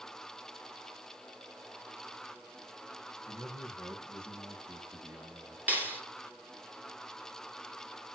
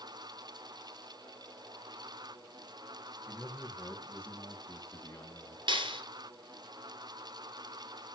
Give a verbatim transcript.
You never vote, doesn't want you to be on there.